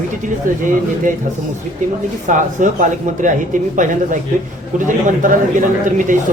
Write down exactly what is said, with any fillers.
युतीतील जे नेते आहेत हसन मुश्रीफ ते म्हणले की सहपालकमंत्री आहे ते मी पहिल्यांदाच ऐकतोय. कुठेतरी मंत्रालयात गेल्यानंतर मी त्याची